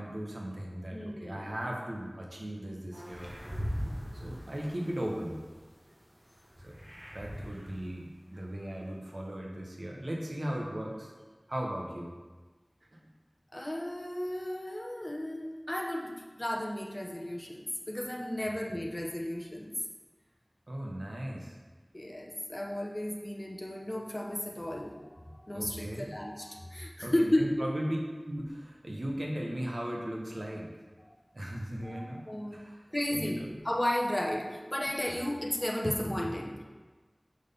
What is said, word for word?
do something that okay, I Mm. have to achieve this this year. So I'll keep it open. So that would be the way I would follow it this year. Let's see how it works. How about you? Uh, I would rather make resolutions because I've never made resolutions. Oh, nice. Yes, I've always been into no promise at all, no strings Okay. attached. Okay, then probably you can tell me how it looks like. Yeah. Um, You know. Crazy, a wild ride. But I tell you, it's never disappointing.